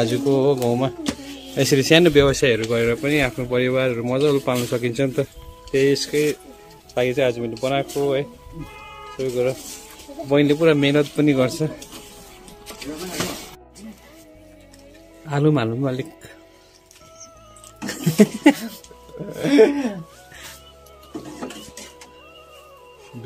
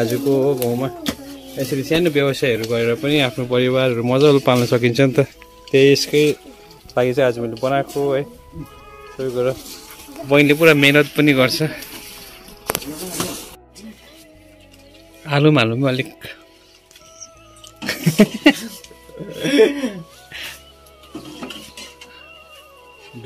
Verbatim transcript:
आजको हो गाउँमा यसरी सानो व्यवसायहरू गरेर पनि आफ्नो परिवारहरू मजाले पाल्न सकिन्छ नि त। त्यसकै लागि चाहिँ आज मैले बनाएको है। सबै कुरा बहिनीले पुरा मेहनत पनि गर्छ। आलु हाल्नु पनि अलिक